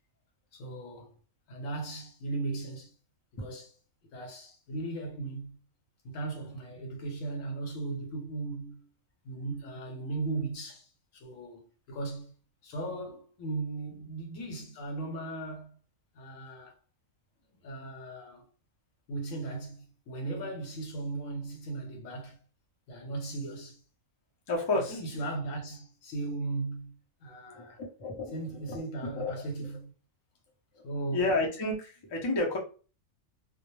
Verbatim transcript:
So and that really makes sense because it has really helped me in terms of my education and also the people you uh, you mingle with. So because so in this are normal uh, uh, routine that whenever you see someone sitting at the back, they are not serious. Of I think you course. should have that same uh, same same per- perspective. Yeah, So I think I think they're co-